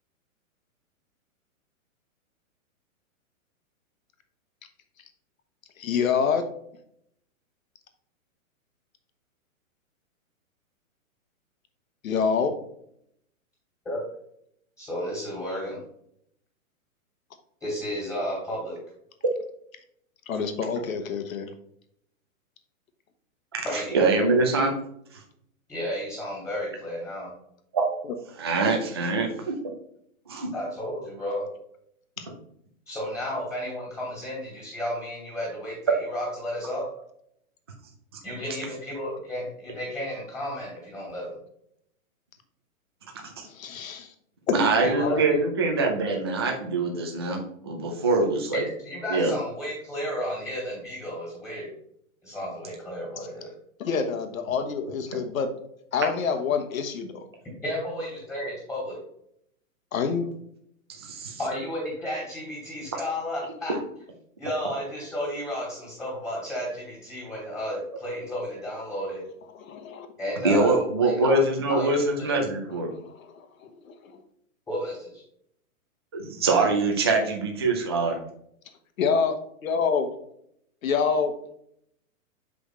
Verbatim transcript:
یا Ja. Yep. So this is working. This is uh public. Oh, this public. Okay, okay, okay. Can you hear me this time? Yeah, you sound very clear now. Alright, alright. I told you, bro. So now, if anyone comes in, did you see how me and you had to wait for E-Rock to let us up? You can even people can't they can't even comment if you don't let them. I okay, this ain't that bad now. I can deal with this now. Well, before it was like it, you guys yeah. sound way clearer on here than Bigo. It's weird. It sounds way clearer, but yeah. Yeah, the the audio is good, but I only have one issue though. Careful what you say. It's public. Are you? Are you a ChatGPT scholar? Yo, I just showed E-Rock some stuff about ChatGPT when uh Clayton told me to download it. And yeah, uh, what what, like what is this doing? What is this message for? What message? So are you a ChatGPT scholar? Yo, yo, yo.